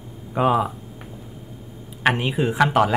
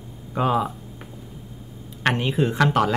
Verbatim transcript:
ก็อันนี้คือขั้นตอนแรก